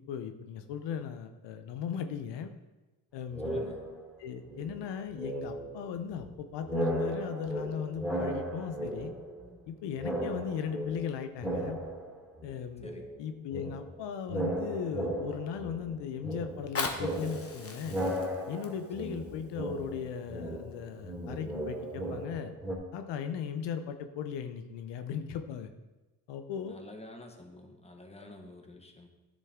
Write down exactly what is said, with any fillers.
இப்போ இப்ப நீங்க சொல்ற நான் அ நம்ப மாட்டீங்க. அம் சொல்லுங்க. எ என்னன்னா, எங்க அப்பா வந்து அப்ப பார்த்துன்னு இருந்தாரு. அத நாங்க வந்து பழகிட்டோம். சரி. இப்ப எனக்கே வந்து இரண்டு பிள்ளைகள் ஆயிட்டாங்க. அம் சரி. இப்ப எங்க அப்பா வந்து ஒரு நாள் வந்து அந்த எம்ஜிஆர் படல்கள் போடலன்னு வச்சுக்கோங்களேன், என்னுடைய பிள்ளைகள் போயிட்டு அவருடைய அந்த அறைக்கு போயிட்டு கேட்பாங்க, "தாத்தா என்ன எம்ஜிஆர் பாட்டே போடலையா இன்னைக்கு நீங்க?" அப்படின்னு கேட்பாங்க. அப்போ அழகான சம்பவம். அழகான ஒரு விஷயம்.